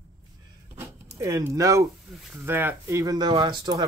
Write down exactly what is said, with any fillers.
And note that even though I still have